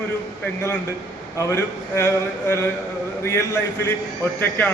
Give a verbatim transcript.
ഒരു പെങ്ങളുണ്ട്, അവരും റിയൽ ലൈഫിൽ ഒറ്റയ്ക്കാണ്.